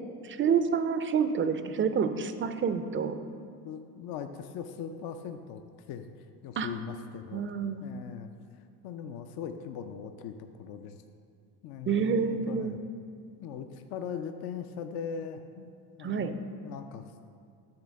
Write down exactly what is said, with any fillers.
数パーセントですけど、それとも数パーセント？まあ、一応数パーセントってよく言いますけど、えーまあ、でもすごい規模の大きいところです。ね、えー、ね、もううちから自転車で、はい、なんか